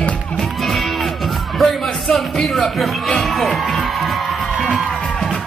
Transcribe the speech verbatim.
Bring my son Peter up here for the encore.